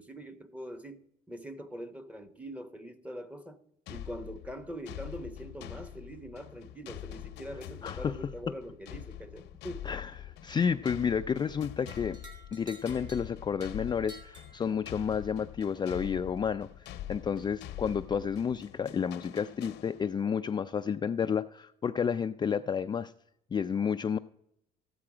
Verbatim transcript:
inclusive yo te puedo decir, me siento por dentro tranquilo, feliz, toda la cosa, y cuando canto gritando me siento más feliz y más tranquilo, o sea, ni siquiera a veces me paro mucha bola lo que dice, ¿cachai? Sí, pues mira que resulta que directamente los acordes menores son mucho más llamativos al oído humano. Entonces, cuando tú haces música y la música es triste, es mucho más fácil venderla porque a la gente le atrae más y es mucho más